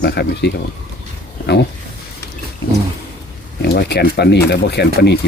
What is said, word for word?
นะครับพี่ครับผมเอาเห็นว่าแขนปานนี่แล้วพอแขนปานนี่